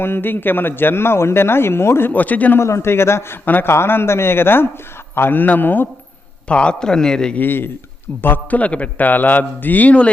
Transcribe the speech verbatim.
ఉంది, ఇంకేమైనా జన్మ ఉండేనా? ఈ మూడు వచ్చే జన్మలు ఉంటాయి కదా, మనకు ఆనందమే కదా. అన్నము పాత్ర నెరిగి భక్తులకు పెట్టాలా, దీనుల